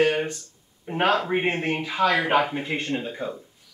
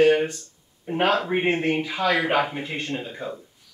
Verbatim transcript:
is not reading the entire documentation in the code.